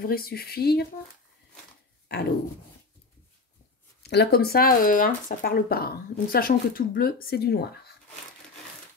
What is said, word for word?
devrait suffire. Alors, là comme ça, euh, hein, ça parle pas. Hein. Donc sachant que tout le bleu, c'est du noir.